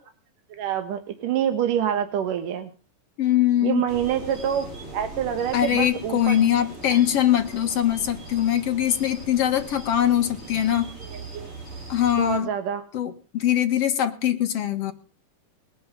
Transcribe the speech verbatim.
अब इतनी बुरी हालत हो गई है। ये हम्म। महीने से तो ऐसे लग रहा है कि अरे बस कोई ऊपर नहीं, आप टेंशन मत लो, समझ सकती हूँ मैं, क्योंकि इसमें इतनी ज्यादा थकान हो सकती है ना। बहुत हाँ। ज्यादा। तो धीरे धीरे सब ठीक हो जाएगा।